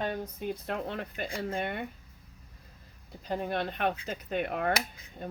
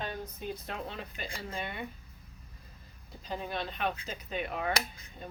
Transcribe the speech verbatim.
Sometimes seeds don't want to fit in there, depending on how thick they are. And